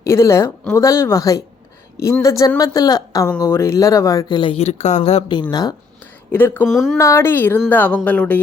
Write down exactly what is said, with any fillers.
இதில் முதல் வகை, இந்த ஜென்மத்தில் அவங்க ஒரு இல்லற வாழ்க்கையில் இருக்காங்க அப்படின்னா இதற்கு முன்னாடி இருந்த அவங்களுடைய